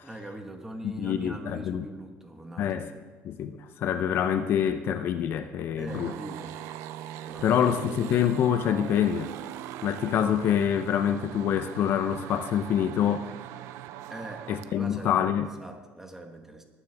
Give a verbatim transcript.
Hai capito? Tony Di, ogni di- anno di sarebbe, sopravlutto, fondamentalmente. eh, sì, sì, sarebbe veramente terribile e brutto. Però allo stesso tempo, cioè, dipende. Metti caso che veramente tu vuoi esplorare lo spazio infinito Eh, e sei là sarebbe, immortale. esatto, là sarebbe interessante.